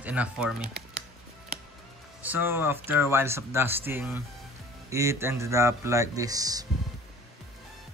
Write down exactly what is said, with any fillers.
enough for me. So after a while of dusting, it ended up like this.